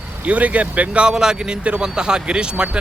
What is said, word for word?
ಇವರಿಗೆ ಬೆಂಗಾವಲಾಗಿ ನಿಂತಿರುವಂತಹ ಗಿರೀಶ್ ಮಟ್ಟನ್